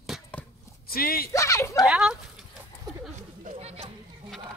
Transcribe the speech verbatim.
ti. Ja.